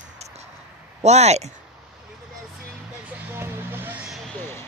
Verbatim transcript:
What?